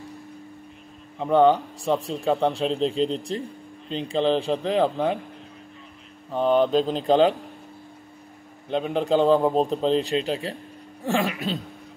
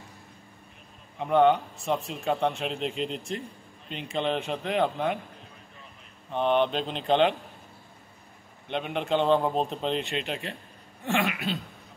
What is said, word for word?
আমরা soft silk কাতান শাড়ি দেখিয়ে দিচ্ছি পিঙ্ক কালারের সাথে আপনার বেগুনি কালার, ল্যাভেন্ডার কালার আমরা বলতে পারি সেইটাকে।